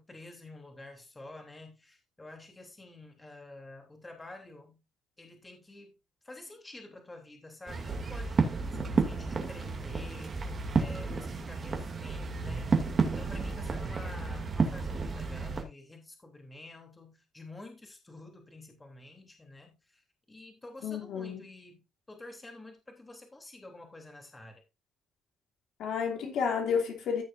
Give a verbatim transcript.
preso em um lugar só, né? Eu acho que, assim, uh, o trabalho, ele tem que fazer sentido pra tua vida, sabe? Não pode simplesmente te prender, é, você ficar refém, né? Então, pra mim, tá sendo uma, uma fase muito legal de redescobrimento, de muito estudo, principalmente, né? E tô gostando muito Uhum. e tô torcendo muito pra que você consiga alguma coisa nessa área. Ai, obrigada. Eu fico feliz